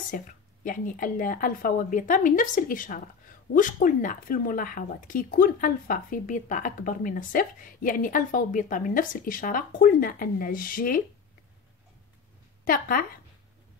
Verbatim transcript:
صفر، يعني الألفا وبيتا من نفس الإشارة. وش قلنا في الملاحظات؟ كي يكون ألفا في بيتا أكبر من الصفر، يعني ألفا وبيتا من نفس الإشارة، قلنا أن جي تقع